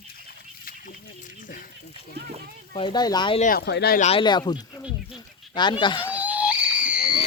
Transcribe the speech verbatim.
ข่อยได้หลายแล้วข่อยได้หลายแล้วพุ่นการกะ